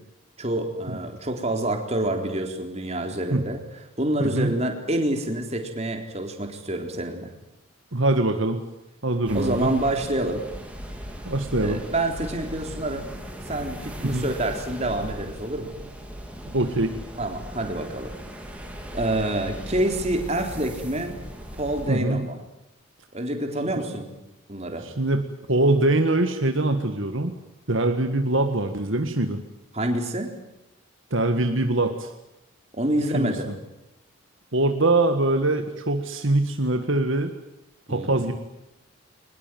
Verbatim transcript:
Çoğu, e, çok fazla aktör var biliyorsun dünya Hı üzerinde. Bunlar hı. Hı. üzerinden en iyisini seçmeye çalışmak istiyorum seninle. Hadi bakalım. O Hazırım zaman abi. başlayalım. E, Başlayalım. Ben seçenekleri sunarım. Sen Hı fikrini hı. söylersin, devam ederiz olur mu? Okey. Tamam, hadi bakalım. E, Casey Affleck mi, Paul Hı Dano hı. mu? Öncelikle tanıyor musun bunları? Şimdi Paul Dano'yu şeyden hatırlıyorum. There Will Be Blood vardı. İzlemiş miydin? Hangisi? There Will Be Blood. Onu Film ismi. izlemedim. Orada böyle çok sinik, sünepe ve papaz gibi